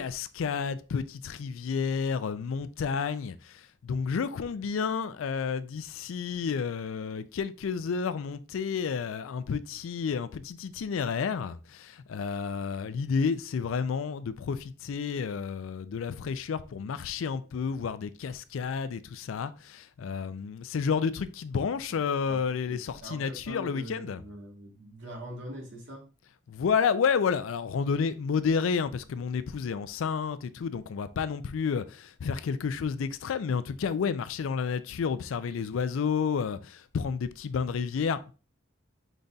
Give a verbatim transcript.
cascades, petites rivières, euh, montagnes. Donc je compte bien euh, d'ici euh, quelques heures monter euh, un, petit, un petit itinéraire. Euh, l'idée c'est vraiment de profiter euh, de la fraîcheur pour marcher un peu, voir des cascades et tout ça. Euh, c'est le genre de truc qui te branche, euh, les, les sorties nature le week-end ? De la randonnée, c'est ça ? Voilà, ouais, voilà. Alors, randonnée modérée, hein, parce que mon épouse est enceinte et tout, donc on va pas non plus euh, faire quelque chose d'extrême, mais en tout cas, ouais, marcher dans la nature, observer les oiseaux, euh, prendre des petits bains de rivière,